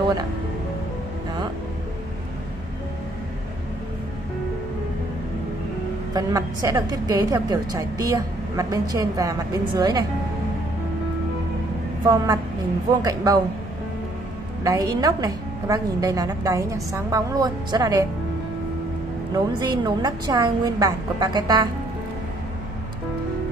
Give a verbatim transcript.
nè. Đó. Phần mặt sẽ được thiết kế theo kiểu trải tia, mặt bên trên và mặt bên dưới này. Form mặt hình vuông cạnh bầu, đáy inox này, các bác nhìn đây là nắp đáy nha, sáng bóng luôn, rất là đẹp. Nốm zin, nốm nắp chai nguyên bản của Paketa.